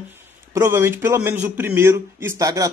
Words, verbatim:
provavelmente pelo menos o primeiro está gratuito.